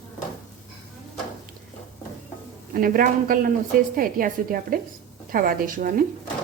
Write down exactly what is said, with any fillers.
અને બ્રાઉન કલરનો શેષ થાય ત્યાં સુધી આપણે થવા દઈશું આને.